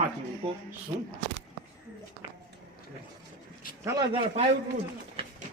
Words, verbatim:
आती उनको सुन चला जरा पाय उठून